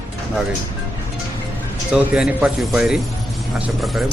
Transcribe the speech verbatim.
भागायची. चौथी आणि पाचवी पायरी अशा प्रकारे